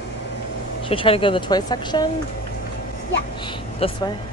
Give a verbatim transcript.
Should we try to go to the toy section? Yeah. This way?